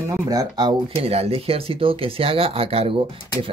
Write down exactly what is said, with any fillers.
nombrar a un general de ejército que se haga a cargo de Francia.